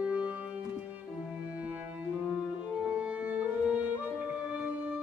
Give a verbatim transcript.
(no speech)